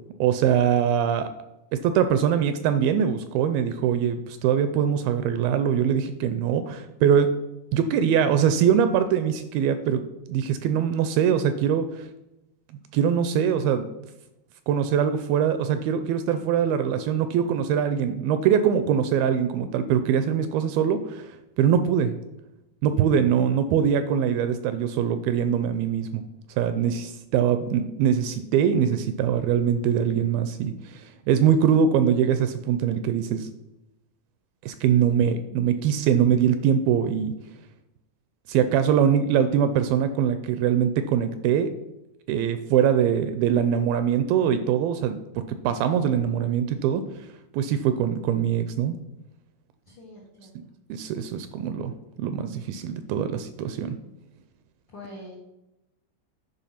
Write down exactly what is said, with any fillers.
O sea, esta otra persona, mi ex también me buscó y me dijo, oye, pues todavía podemos arreglarlo. Yo le dije que no, pero yo quería, o sea, sí, una parte de mí sí quería, pero dije, es que no, no sé, o sea, quiero, quiero, no sé, o sea, f- conocer algo fuera, o sea, quiero, quiero estar fuera de la relación, no quiero conocer a alguien, no quería como conocer a alguien como tal, pero quería hacer mis cosas solo, pero no pude, no pude, no, no podía con la idea de estar yo solo queriéndome a mí mismo, o sea, necesitaba, necesité y necesitaba realmente de alguien más y es muy crudo cuando llegas a ese punto en el que dices, es que no me, no me quise, no me di el tiempo y si acaso la, uni- la última persona con la que realmente conecté, eh, fuera de, del enamoramiento y todo, o sea, porque pasamos del enamoramiento y todo, pues sí fue con, con mi ex, ¿no? Sí, entiendo. Eso, eso es como lo, lo más difícil de toda la situación. Pues